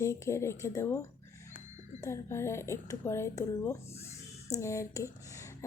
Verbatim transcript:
ঢেকে রেখে দেবো, তারপরে একটু পরে তুলবো এই আর কি।